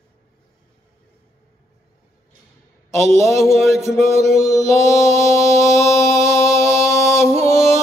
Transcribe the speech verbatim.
Allahu Ekber, Allah.